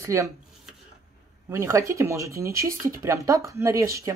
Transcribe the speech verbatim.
Если вы не хотите, можете не чистить, прям так нарежьте.